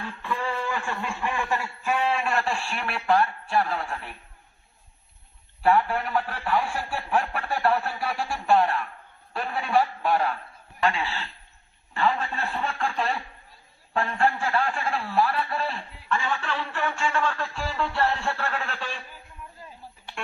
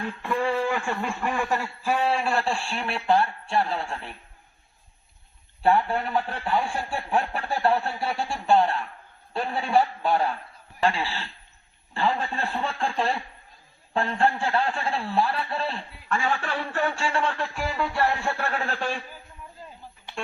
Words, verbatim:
सीमेपार चार धावांसाठी चार धावांनी मात्र धावसंख्येत भर पडते. धावसंख्या किती? बारा. दोन गडी बाद बारा. गणेश धावगतीला सुरुवात करतोय. पंचांच्या धावासाठी मारा करेल आणि मात्र उंच उंच चेंडू मारतो. चेंडू जाहीर क्षेत्राकडे जातोय.